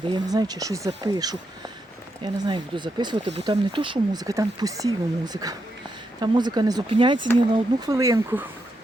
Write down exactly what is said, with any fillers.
Я не знаю, чи щось запишу. Я не знаю, як буду записувати, бо там не то, що музика, там постійно музика. Там музика не зупиняється ні на одну хвилинку.